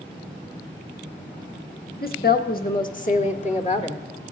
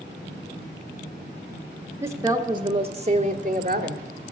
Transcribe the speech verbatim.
This belt was the most salient thing about her.